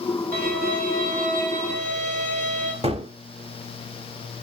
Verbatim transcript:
(no speech)